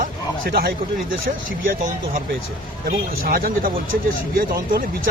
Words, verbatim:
সেটা হাইকোর্টের নির্দেশে সিবিআই তদন্ত ভার পেয়েছে এবং শাহজাহান যেটা বলছে যে সিবিআই তদন্ত হলে বিচার